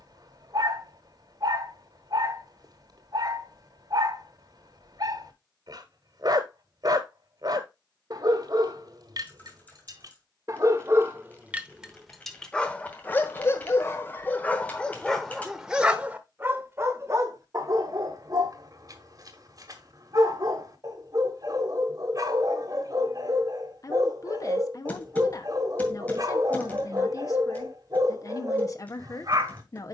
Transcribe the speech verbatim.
Ever heard? No,